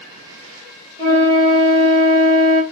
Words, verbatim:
(no speech)